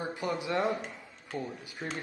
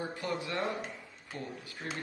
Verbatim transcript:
Where it plugs out, pull the distributor.